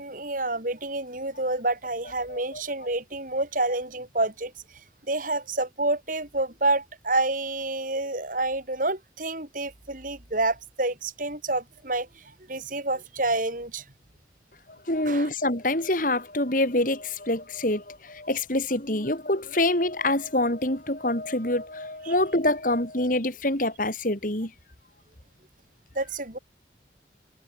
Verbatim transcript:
Yeah, waiting a new role, but I have mentioned waiting more challenging projects. They have supportive, but I I do not think they fully grasp the extent of my receive of change. Hmm, sometimes you have to be a very explicit explicitity. You could frame it as wanting to contribute more to the company in a different capacity. That's a good.